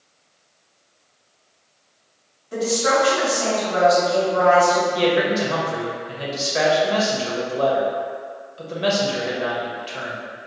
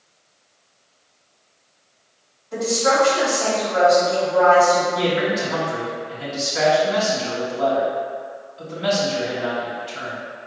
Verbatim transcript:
The destruction of Santa Rosa gave rise to. He had written to Humphrey, and had dispatched a messenger with the letter, but the messenger had not yet returned.